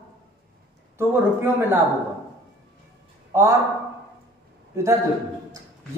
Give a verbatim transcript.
तो वो रुपयों में लाभ होगा। और इधर देखो